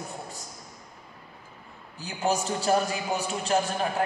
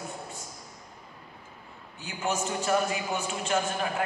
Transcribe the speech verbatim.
force. E positive charge, E positive charge in attraction.